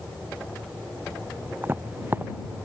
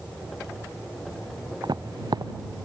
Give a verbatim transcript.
(no speech)